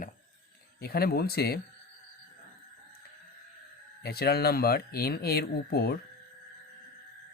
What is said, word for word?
না। এখানে বলছে ন্যাচারাল নাম্বার এন এর উপর